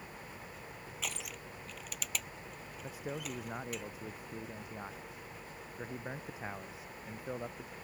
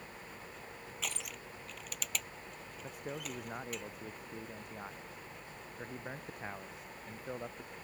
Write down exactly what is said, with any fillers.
But still he was not able to exclude Antiochus, for he burnt the towers, and filled up the